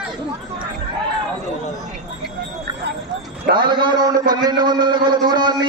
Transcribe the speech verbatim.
నాలుగో రౌండ్ పన్నెండు వందల అడుగుల దూరాన్ని